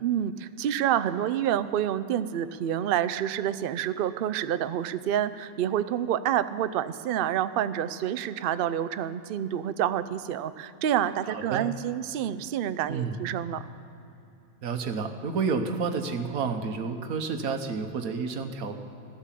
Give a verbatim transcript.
嗯，其实啊，很多医院会用电子屏来实时的显示各科室的等候时间，也会通过 A P P 或短信啊，让患者随时查到流程进度和叫号提醒，这样啊大家更安好的，心，信信任感也提嗯，升了。了解了。如果有突发的情况，比如科室加急或者医生调